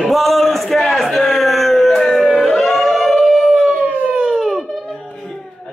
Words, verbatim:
Ballscaster!